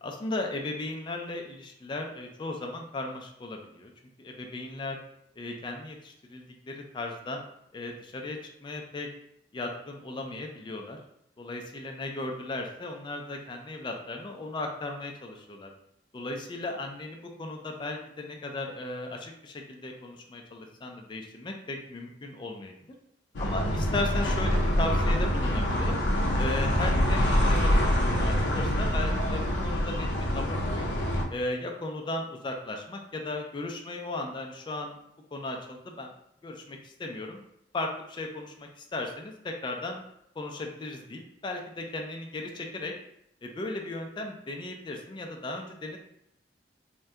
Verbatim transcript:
Aslında ebeveynlerle ilişkiler, eee, çoğu zaman karmaşık olabiliyor. Çünkü ebeveynler, eee, kendi yetiştirildikleri tarzda, eee, dışarıya çıkmaya pek yatkın olamayabiliyorlar. Dolayısıyla ne gördülerse onlar da kendi evlatlarına onu aktarmaya çalışıyorlar. Dolayısıyla annenin bu konuda belki de ne kadar, eee, açık bir şekilde konuşmaya çalışsan da değiştirmek pek mümkün olmayabilir. Ama istersen şöyle bir tavsiyede bulunabilirim. Eee, her ne tartışılırsa belki de bu konuda net bir tavır koyup, eee, ya konudan uzaklaşmak ya da görüşmeyi o anda, hani, "Şu an bu konu açıldı, ben görüşmek istemiyorum. Farklı bir şey konuşmak isterseniz tekrardan konuşabiliriz." deyip belki de kendini geri çekerek, eee, böyle bir yöntem deneyebilirsin ya da daha önce denedin mi?